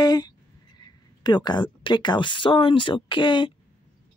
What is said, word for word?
precauções, não sei o quê.